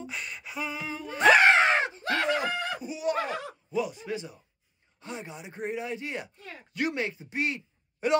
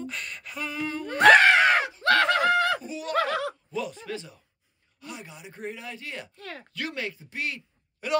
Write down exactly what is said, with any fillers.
Whoa, Spizzo, I got a great idea. You make the beat, and I'll